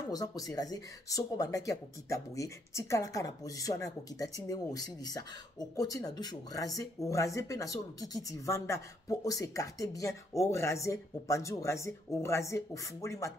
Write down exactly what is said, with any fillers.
oza ko se raser soko bandaki ya ko kita boye tikala kana position na ko kita tindengo aussi lisa o koti na douche o raser o raser pe na so lukiki ti vanda pour o s'écarter bien o raser o panzi o raser o raser o fungoli mat